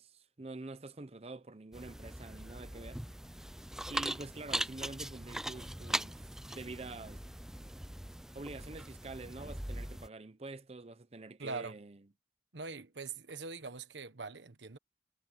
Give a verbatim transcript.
no, no estás contratado por ninguna empresa ni nada que ver. Y pues claro, simplemente cumplir tus, tus debidas obligaciones fiscales, ¿no? Vas a tener que pagar impuestos, vas a tener que... Claro. No, y pues eso digamos que vale, entiendo.